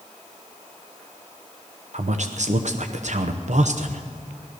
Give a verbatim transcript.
How much this looks like the town of Boston.